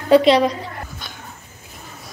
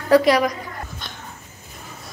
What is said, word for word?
Oke, apa?